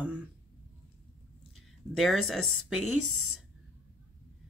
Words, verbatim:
Um, there's a space